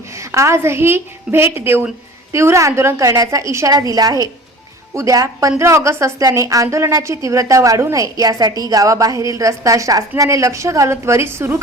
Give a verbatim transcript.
आजही भेट देऊन तीव्र आंदोलन करण्याचा इशारा दिला आहे। उद्या पंधरा ऑगस्ट असल्याने आंदोलनाची तीव्रता वाढू नये यासाठी गावाबाहेरील रस्ता शासनाने लक्ष घालून त्वरित सुरू